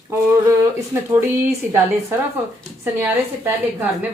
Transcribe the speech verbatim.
और इसमें थोड़ी सी डालें सरफ, सनियारे से पहले घर में